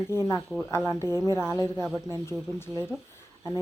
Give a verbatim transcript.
నాకు అలాంటి ఏమీ రాలేదు కాబట్టి నేను చూపించలేదు అని